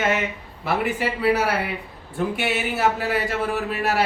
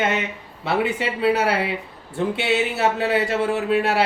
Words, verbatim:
आहे, बांगडी सेट मिळणार आहे, झुमके इयरिंग आपल्याला याच्याबरोबर मिळणार आहे.